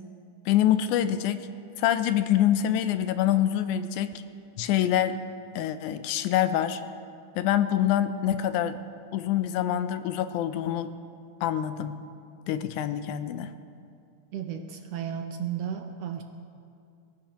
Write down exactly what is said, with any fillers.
Beni mutlu edecek, sadece bir gülümsemeyle bile bana huzur verecek şeyler, eee, kişiler var ve ben bundan ne kadar uzun bir zamandır uzak olduğumu anladım, dedi kendi kendine. Evet, hayatında